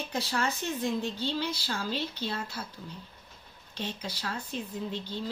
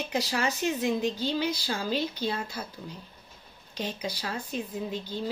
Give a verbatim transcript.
कहकशासी जिंदगी में शामिल किया था तुम्हें, कहकशासी जिंदगी में